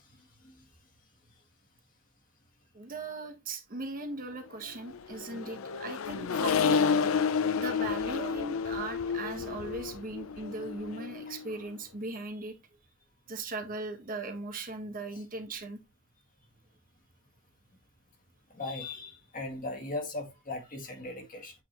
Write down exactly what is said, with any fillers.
The million dollar question, isn't it? I think for me, the value in art has always been in the human experience behind it, the struggle, the emotion, the intention. Right, and the years of practice and dedication.